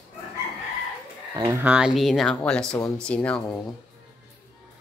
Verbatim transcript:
Ang hali na ako, alas onse na oh.